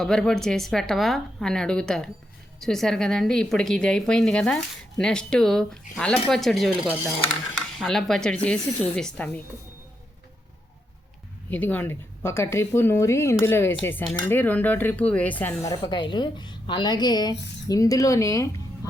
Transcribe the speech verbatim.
కొబ్బరి పొడి చేసి పెట్టవా అని అడుగుతారు. చూసారు కదండి. ఇప్పటికి ఇది అయిపోయింది కదా. నెక్స్ట్ అల్లం పచ్చడి జోలికి వద్దామండి. అల్లం పచ్చడి చేసి చూపిస్తాం మీకు. ఇదిగోండి, ఒక ట్రిప్పు నూరి ఇందులో వేసేసానండి. రెండో ట్రిప్పు వేసాను మిరపకాయలు. అలాగే ఇందులోనే